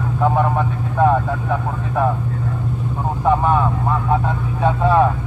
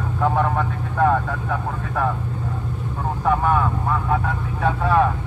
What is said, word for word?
kamar mandi kita dan dapur kita, terutama makanan dijaga.